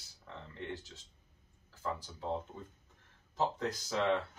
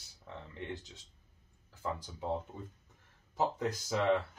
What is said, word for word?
Um, it is just a phantom board, but we've popped this uh,